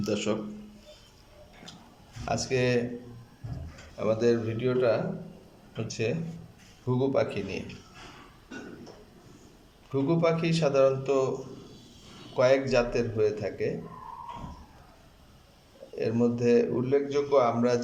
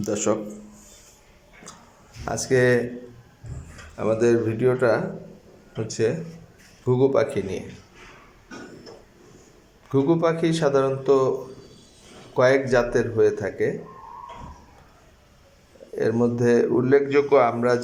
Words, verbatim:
দর্শক, আজকে আমাদের ভিডিওটা হচ্ছে ঘুঘু পাখি নিয়ে। ঘুঘু পাখি সাধারণত কয়েক জাতের হয়ে থাকে। এর মধ্যে উল্লেখযোগ্য আমরা